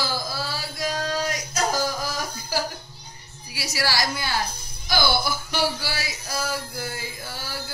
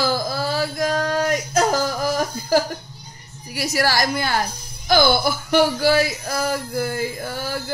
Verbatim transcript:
Oo, goy. Oo, goy. Sige, sirain mo yan. Oo, goy. Oo, goy. Oo, goy.